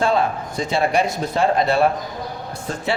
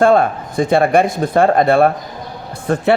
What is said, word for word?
Salah, secara garis besar adalah secara